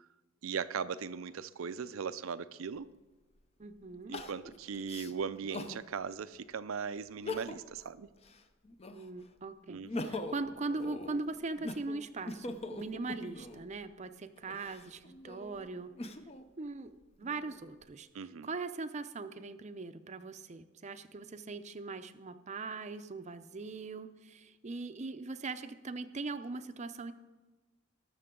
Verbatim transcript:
e acaba tendo muitas coisas relacionado àquilo, Uhum. enquanto que o ambiente, a casa, fica mais minimalista, sabe. Hum, ok. Quando quando vo quando você entra, assim, num espaço minimalista, né, pode ser casa, escritório, hum, vários outros. Qual Uhum. é a sensação que vem primeiro pra você? Você acha que você sente mais uma paz, um vazio? E e você acha que também tem alguma situação